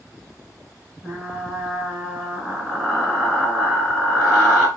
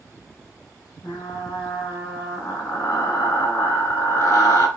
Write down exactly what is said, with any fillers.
(no speech)